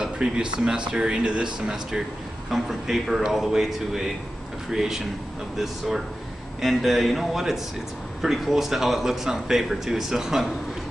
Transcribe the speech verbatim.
The previous semester into this semester come from paper all the way to a, a creation of this sort. And uh, you know what, it's, it's pretty close to how it looks on paper too, so I'm